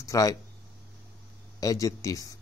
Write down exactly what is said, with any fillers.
Describe adjective.